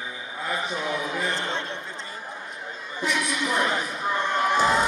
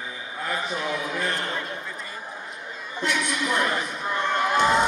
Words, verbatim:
I told him, bitch, you crazy.